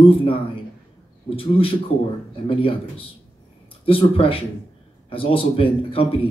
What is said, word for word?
Move nine, Mutulu Shakur, and many others. This repression has also been accompanied